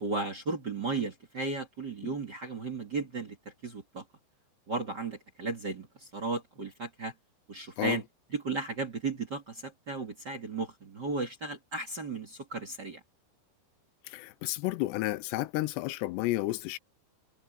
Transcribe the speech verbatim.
هو شرب المَيّة الكفاية طول اليوم دي حاجة مهمة جدًا للتركيز والطاقة، وبرضه عندك أكلات زي المكسرات أو الفاكهة والشوفان، آه. دي كلها حاجات بتدّي طاقة ثابتة وبتساعد المُخ إن هو يشتغل أحسن من السُكّر السريع. بس برضه أنا ساعات بانسى أشرب مَيّة وسط الش